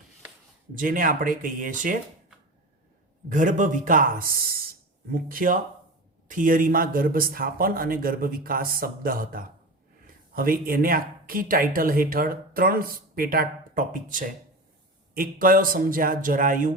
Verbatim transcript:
જેને આપણે કહીએ છીએ ગર્ભ વિકાસ. મુખ્ય થિયરીમાં ગર્ભ સ્થાપન અને ગર્ભ વિકાસ શબ્દ હતા. હવે એને આખી ટાઇટલ હેઠળ ત્રણ પેટા ટોપિક છે. એક કયો સમજ્યા? જરાયુ.